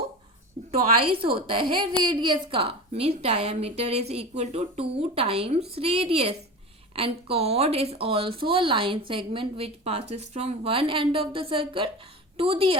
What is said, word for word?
Twice होता है radius का, means diameter is equal to two times radius. And chord is also a line segment which passes from one end of the circle to the